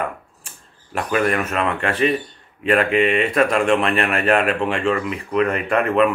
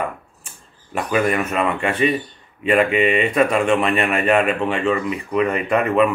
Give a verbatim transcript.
las cuerdas ya no se lavan casi, y a la que esta tarde o mañana ya le ponga yo mis cuerdas y tal, igual